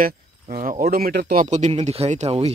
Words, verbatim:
odometer तो आपको दिन में दिखाई था वही